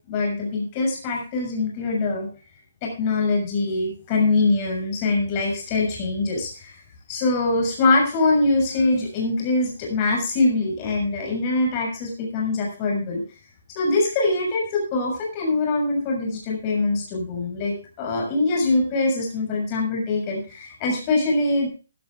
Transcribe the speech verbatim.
but the biggest factors include uh, technology, convenience, and lifestyle changes. So, smartphone usage increased massively, and uh, internet access becomes affordable. So, this created the perfect environment for digital payments to boom. Like uh, India's U P I system, for example, taken, especially